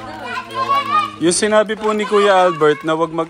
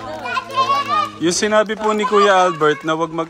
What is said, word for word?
Yung sinabi po ni Kuya Albert na wag mag